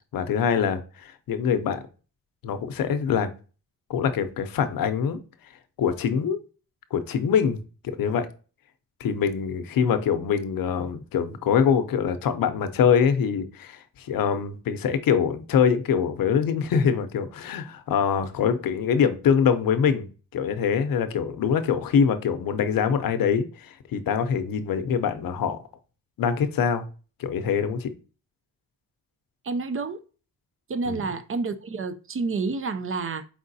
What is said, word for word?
Và thứ hai là những người bạn nó cũng sẽ là cũng là cái cái phản ánh của chính của chính mình kiểu như vậy. Thì mình khi mà kiểu mình ờ, kiểu có cái câu kiểu là chọn bạn mà chơi ấy, thì khi, ờ, mình sẽ kiểu chơi những kiểu với những người mà kiểu ờ, có cái, những cái điểm tương đồng với mình kiểu như thế, nên là kiểu đúng là kiểu khi mà kiểu muốn đánh giá một ai đấy thì ta có thể nhìn vào những người bạn mà họ đang kết giao kiểu như thế, đúng không chị? Em nói đúng, cho Ừ. nên là em đừng bao giờ suy nghĩ rằng là